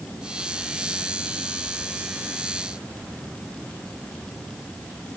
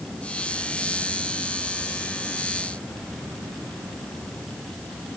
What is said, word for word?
(no speech)